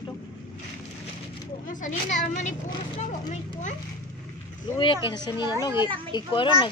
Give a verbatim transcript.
Sanina naman ipunos na, may kuwan. Luya kaysa sanina no, ikuha ron